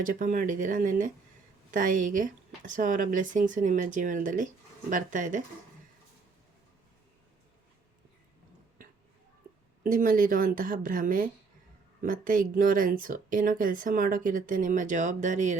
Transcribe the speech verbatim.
ಜಪ ಮಾಡಿದ್ದೀರಾ ನೆನ್ನೆ ತಾಯಿಗೆ ಸೊ ಅವರ ಬ್ಲೆಸ್ಸಿಂಗ್ಸು ನಿಮ್ಮ ಜೀವನದಲ್ಲಿ ಬರ್ತಾ ಇದೆ. ನಿಮ್ಮಲ್ಲಿರುವಂತಹ ಭ್ರಮೆ ಮತ್ತು ಇಗ್ನೋರೆನ್ಸು, ಏನೋ ಕೆಲಸ ಮಾಡೋಕ್ಕಿರುತ್ತೆ, ನಿಮ್ಮ ಜವಾಬ್ದಾರಿ ಇರುತ್ತೆ.